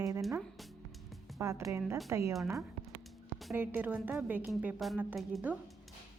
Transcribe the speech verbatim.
ಇದನ್ನು ಪಾತ್ರೆಯಿಂದ ತೆಗೆಯೋಣ. ಇಟ್ಟಿರುವಂಥ ಬೇಕಿಂಗ್ ಪೇಪರ್ನ ತೆಗೆದು